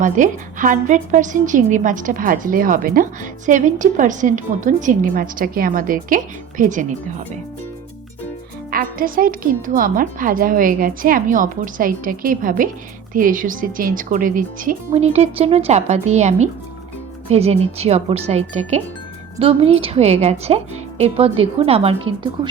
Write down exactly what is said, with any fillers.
আমাদের hundred percent চিংড়ি মাছটা ভাজলে হবে না, সেভেন্টি পার্সেন্ট মতন চিংড়ি মাছটাকে আমাদেরকে ভেজে নিতে হবে। একটা সাইড কিন্তু আমার ভাজা হয়ে গেছে, আমি অপর সাইডটাকে এভাবে ধীরে সুস্থে চেঞ্জ করে দিচ্ছি। মিনিটের জন্য চাপা দিয়ে আমি ভেজে নিচ্ছি অপর সাইডটাকে। দু মিনিট হয়ে গেছে। এরপর দেখুন আমার কিন্তু খুব